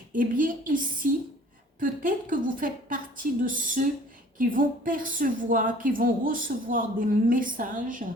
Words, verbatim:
Eh bien ici, peut-être que vous faites partie de ceux qui vont percevoir, qui vont recevoir des messages